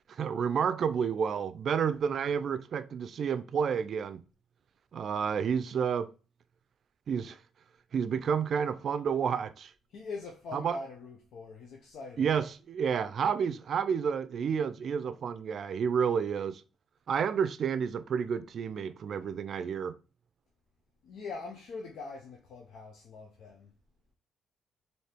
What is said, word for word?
remarkably well, better than I ever expected to see him play again. Uh, he's uh, he's he's become kind of fun to watch. He is a fun about, guy to root for. He's exciting. Yes, yeah. Javi's Javi's a he is he is a fun guy. He really is. I understand he's a pretty good teammate from everything I hear. Yeah, I'm sure the guys in the clubhouse love him.